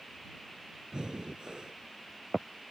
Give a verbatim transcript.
(no speech)